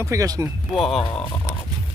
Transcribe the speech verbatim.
Application. Wow.